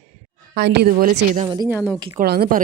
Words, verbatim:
Anti ഇതുപോലെ ചെയ്താൽ മതി, ഞാൻ നോക്കിക്കോളാം എന്ന് പറയും.